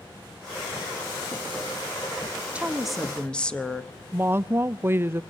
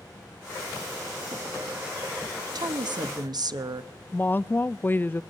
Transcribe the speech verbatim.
Tell me something, sir. Magua waited a